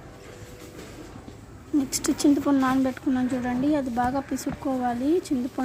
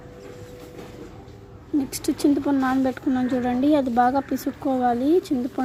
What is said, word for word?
Next చింతపండు నానబెట్టుకున్నాను చూడండి, అది బాగా పిసుక్కోవాలి. చింతపండు